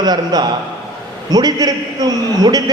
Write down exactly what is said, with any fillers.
இருந்தா முடித்திருக்கும் முடிந்து